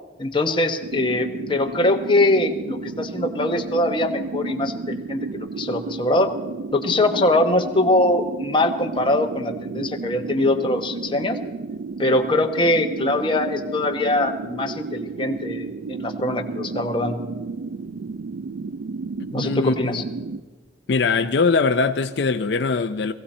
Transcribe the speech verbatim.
Entonces, eh, pero creo que lo que está haciendo Claudia es todavía mejor y más inteligente que lo que hizo López Obrador. Lo que hizo López Obrador no estuvo mal comparado con la tendencia que habían tenido otros sexenios, pero creo que Claudia es todavía más inteligente en la forma en la que lo está abordando. No sé, ¿tú qué Mm, opinas? Mira, yo la verdad es que del gobierno de